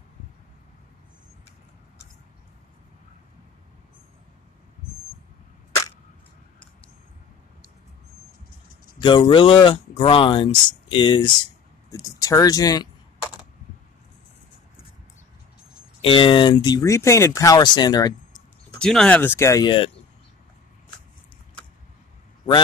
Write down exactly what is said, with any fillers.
Gorilla Grimes is the detergent, and the repainted power sander, I do not have this guy yet.